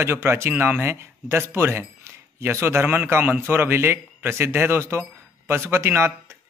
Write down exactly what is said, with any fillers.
का जो प्राचीन नाम है दसपुर है। यशोधर्मन का मंदसौर अभिलेख प्रसिद्ध है दोस्तों। पशुपतिनाथ